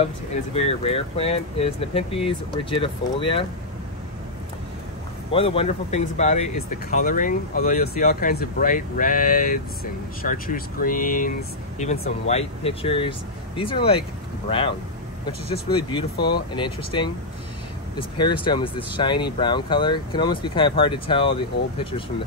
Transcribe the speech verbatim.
and is a very rare plant is Nepenthes rigidifolia. One of the wonderful things about it is the coloring. Although you'll see all kinds of bright reds and chartreuse greens, even some white pictures, these are like brown, which is just really beautiful and interesting. This peristome is this shiny brown color. It can almost be kind of hard to tell the old pictures from the